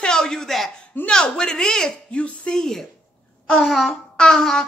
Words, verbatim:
tell you that. No, what it is, you see it. Uh-huh, uh-huh.